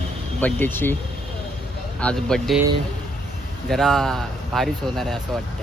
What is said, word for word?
बड्डेची. आज बड्डे जरा भारीच होणार आहे असं वाटतं.